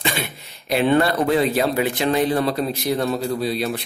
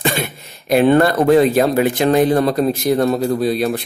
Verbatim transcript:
എണ്ണ ഉപയോഗിക്കാം, വെളിച്ചെണ്ണയിൽ നമുക്ക് മിക്സ് ചെയ്ത് നമുക്കിത് ഉപയോഗിക്കാം. പക്ഷെ